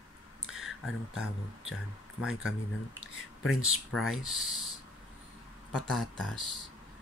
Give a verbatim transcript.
anong tawag dyan, kumain kami ng French fries, patatas,